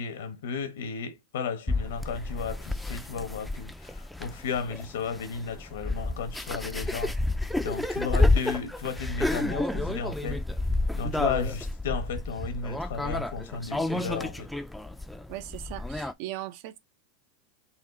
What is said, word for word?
un peu et par la suite, maintenant, quand tu vas appliquer, tu vas voir que au fur et à mesure, ça va venir naturellement quand tu parles avec les gens. Donc, tu vas te, tu vas te dire, donc, tu vas ajuster en fait ton rythme. Almost what you clip on. Ouais, c'est ça. Et en fait,